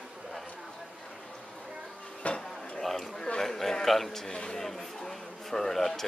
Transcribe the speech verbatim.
And, and continue further